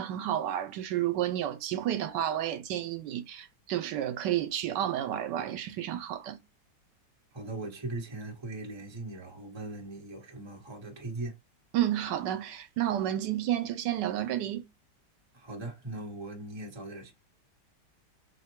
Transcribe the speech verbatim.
很好玩，就是如果你有机会的话，我也建议你就是可以去澳门玩一玩，也是非常好的。好的，我去之前会联系你，然后问问你有什么好的推荐。嗯，好的，那我们今天就先聊到这里。好的，那我你也早点